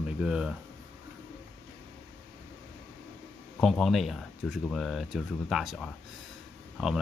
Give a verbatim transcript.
那个框框内啊，就这个就是这个大小啊。好，我们来。